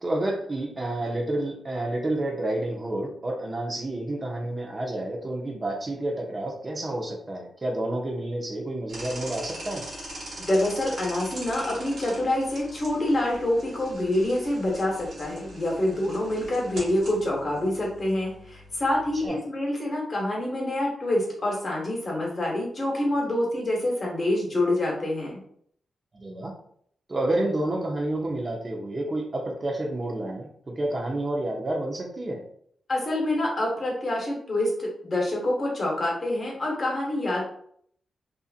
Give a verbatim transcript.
तो अगर little little red riding hood और अनांसी एक ही कहानी में आ जाए तो उनकी बातचीत या टकराव कैसा हो सकता है? क्या दोनों के मिलने से कोई मजेदार मोड़ आ सकता है? दरअसल अनासी ना अपनी चतुराई से छोटी लाल टोपी को भेड़िए से बचा सकता है या फिर दोनों मिलकर भेड़िए को चौंका भी सकते हैं। साथ ही अच्छा। इस मेल से ना कहानी में नया ट्विस्ट और साझी समझदारी, जोखिम और दोस्ती जैसे संदेश जुड़ जाते हैं। अरे वाह! तो अगर इन दोनों कहानियों को मिलाते हुए कोई अप्रत्याशित मोड़ लाएं, तो क्या कहानी और यादगार बन सकती है? असल में ना अप्रत्याशित ट्विस्ट दर्शकों को चौंकाते हैं और कहानी याद